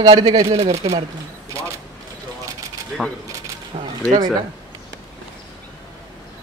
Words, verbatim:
गाड़ी देखा इसलिए घर पे मारते हैं। हाँ,